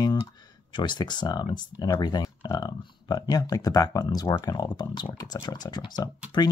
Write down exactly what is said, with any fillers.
joysticks um, and, and everything. Um, but yeah, like the back buttons work and all the buttons work, et cetera, et cetera. So pretty neat.